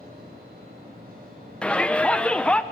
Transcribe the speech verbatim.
(no speech)